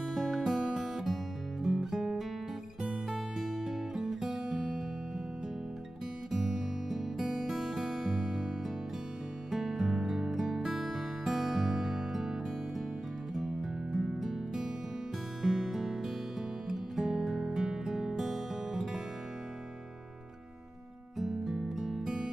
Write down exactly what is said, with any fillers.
(no speech)